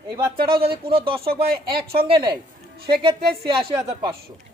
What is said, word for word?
এই বাচ্চাটাও যদি কোনো দর্শক ভাই একসঙ্গে নেয় সেক্ষেত্রে ছিয়াশি হাজার পাঁচশো।